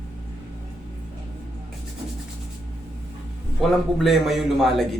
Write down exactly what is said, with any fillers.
Walang problema yung lumalagit